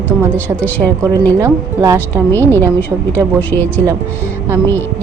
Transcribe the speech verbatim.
তোমাদের সাথে শেয়ার করে নিলাম। লাস্ট আমি নিরামিষ সবজিটা বসিয়েছিলাম। আমি